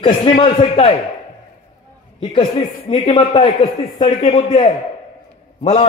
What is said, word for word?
कसली मानसिकता आहे, ही कसली नीतिमत्ता आहे, कसली सडकी बुद्धी आहे. मला